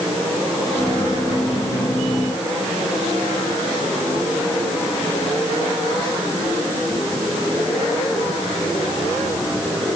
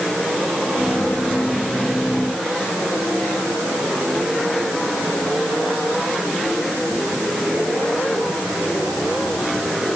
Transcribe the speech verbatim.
(no speech)